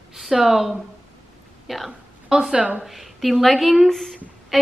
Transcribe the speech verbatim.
So yeah. Also, the leggings